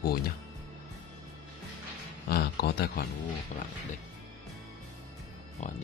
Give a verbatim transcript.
của nhá. À, có tài khoản Google các bạn để